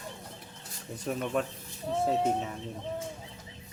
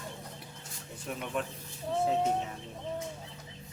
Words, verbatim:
Gusto mo ba setting namin?